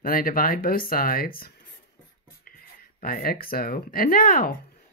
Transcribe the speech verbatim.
Then I divide both sides by X O. And now